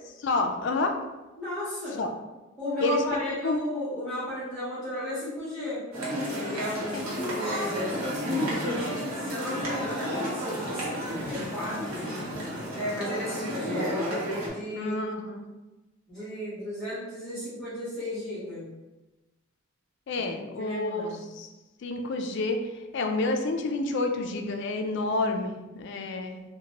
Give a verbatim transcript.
Só. Aham. Nossa, Só. o meu Eles aparelho o meu aparelho da Motorola é cinco G. Ele é É, mas ele é cinco G, é de Uhum. de duzentos e cinquenta e seis gigas. É, De o memória. cinco G é, o meu é cento e vinte e oito gigas, é enorme. É.